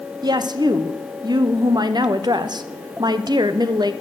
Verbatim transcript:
Yes, you, you whom I now address, my dear middle-aged